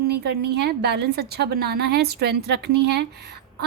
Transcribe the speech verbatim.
नहीं करनी है, बैलेंस अच्छा बनाना है, स्ट्रेंथ रखनी है।